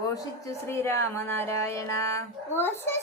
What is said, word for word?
ഘോഷിച്ചു ശ്രീരാമനാരായണ.